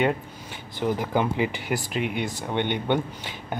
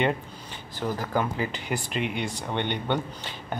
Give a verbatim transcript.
here, so the complete history is available. And